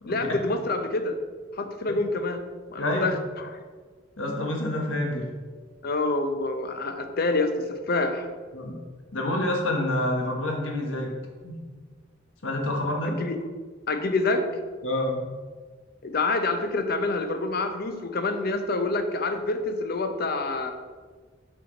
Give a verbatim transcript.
لعب ضد مصر قبل كده، حط فينا جون كمان مع المنتخب. ايوه يا اسطى بص انا فاكر. اه التاني يا اسطى سفاح. ده بقول يا اسطى ان ليفربول هتجيب لي زيك، سمعت انت الخبر ده؟ هتجيب هتجيب ايزاك؟ اه. ده عادي على فكره تعملها، ليفربول معاه فلوس، وكمان يا اسطى يقول لك عارف فيرتس اللي هو بتاع